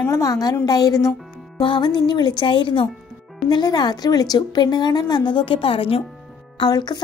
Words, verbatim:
ഞങ്ങൾ വാങ്ങാനുണ്ടായിരുന്നു. വാവൻ നിന്നെ വിളിച്ചായിരുന്നോ? ഇന്നലെ രാത്രി വിളിച്ചു, പെണ്ണ് കാണാൻ വന്നതൊക്കെ പറഞ്ഞു. അവൾക്ക്